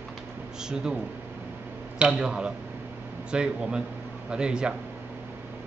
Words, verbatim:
湿度，这样就好了。所以我们把这一下。